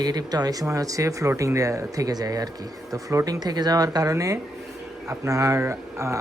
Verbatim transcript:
নেগেটিভটা অনেক সময় হচ্ছে ফ্লোটিং থেকে যায় আর কি। তো ফ্লোটিং থেকে যাওয়ার কারণে আপনার